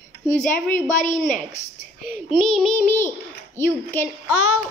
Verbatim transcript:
Who's everybody next? Me, me, me. You can all